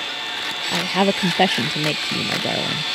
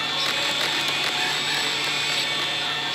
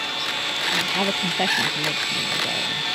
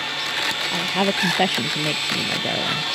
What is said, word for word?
I have a confession to make to you, my darling.